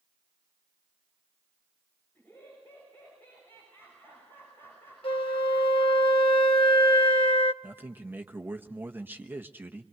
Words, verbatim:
Nothing can make her worth more than she is, Judy.